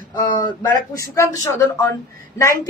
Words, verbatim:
uh, Barakpur Shukrant Shodhan on nineteenth